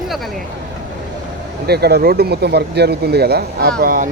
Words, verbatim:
అంటే ఇక్కడ రోడ్డు మొత్తం వర్క్ జరుగుతుంది కదా.